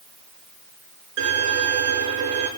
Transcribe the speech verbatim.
(no speech)